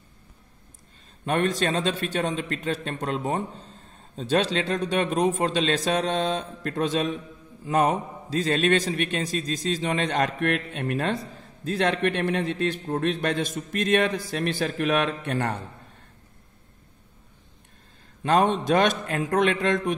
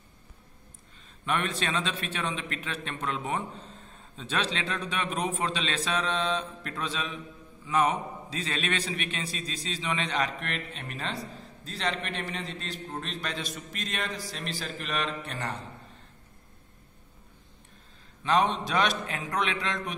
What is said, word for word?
Now we will see another feature on the petrous temporal bone. Just lateral to the groove for the lesser uh, petrosal. Now this elevation we can see, this is known as arcuate eminence. This arcuate eminence, it is produced by the superior semicircular canal. Now just anterolateral to